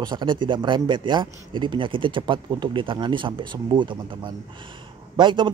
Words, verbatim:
kerusakannya tidak merembet ya. Jadi penyakitnya cepat untuk ditangani sampai sembuh teman-teman. Baik teman-teman.